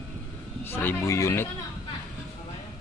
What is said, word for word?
seribu unit.